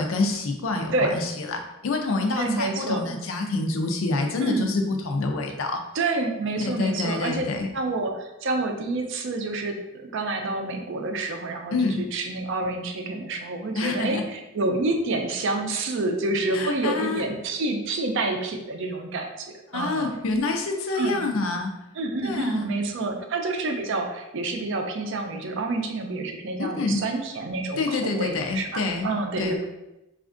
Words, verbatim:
跟习惯有关系啦，因为同一道菜不同的家庭煮起来真的就是不同的味道。对，没错没错。而且像我像我第一次就是刚来到美国的时候，然后就去吃那个 orange chicken 的时候，我会觉得哎，有一点相似，就是会有一点替替代品的这种感觉啊。原来是这样啊。嗯嗯嗯，没错，它就是比较也是比较偏向于就是 orange chicken 不也是偏向于酸甜那种口味，对对对对对，是吧？嗯，对。